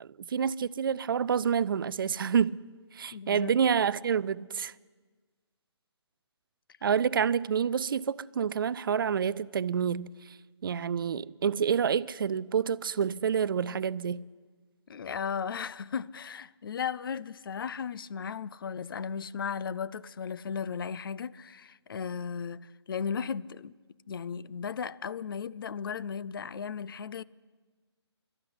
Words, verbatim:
في ناس كتير الحوار باظ منهم اساسا. يعني الدنيا خربت. اقول لك عندك مين؟ بصي، فكك من كمان حوار عمليات التجميل. يعني انت ايه رأيك في البوتوكس والفيلر والحاجات دي؟ اه. لا برضه بصراحة مش معاهم خالص، انا مش مع لا بوتوكس ولا فيلر ولا اي حاجة. آه لان الواحد يعني بدأ اول ما يبدأ، مجرد ما يبدأ يعمل حاجة